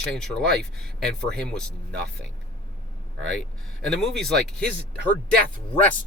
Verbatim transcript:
changed her life, and for him was nothing, right? And the movie's like, his her death rests